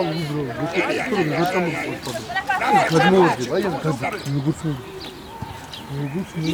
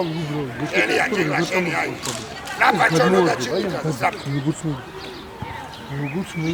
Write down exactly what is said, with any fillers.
Bro, look at it. Put it on the